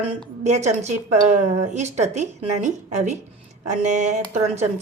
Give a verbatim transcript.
બે ચમચી ઈસ્ટ હતી નાની આવી, અને ત્રણ ચમચી